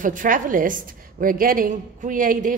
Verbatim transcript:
For Travelist, we're getting creative